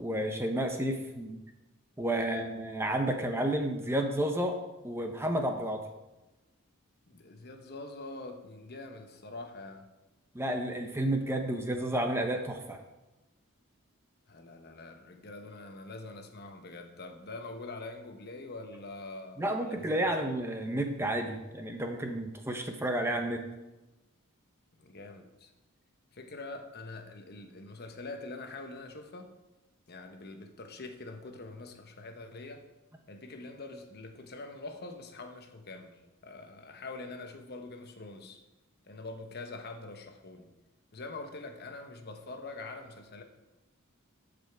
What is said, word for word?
وشيماء سيف، وعندك يا معلم زياد زوزة ومحمد عبد العاطي. زياد زازا كان جامد الصراحة يعني. لا ال- الفيلم بجد، وزياد زوزة عامل اداء تحفة. لا لا لا لا، الرجالة دول أنا أنا لازم أسمعهم بجد. طب ده موجود على إنجو بلاي ولا لا ولا ممكن تلاقيه على منزل؟ النت عادي، يعني انت ممكن تخش تتفرج عليه على النت. جامد. فكرة. أنا ال- ال- المسلسلات اللي أنا أحاول إن أنا أشوفها يعني بال- بالترشيح كده من كتر ما الناس رشحتها ليا، البيكي بلندرز اللي كنت سامع ملخص بس حاول إن أنا أشوفه كامل. آه، أحاول إن أنا أشوف برضه جيم اوف ثرونز، لأن برضه كذا حد رشحهولي. وزي ما قلت لك أنا مش بتفرج على مسلسلات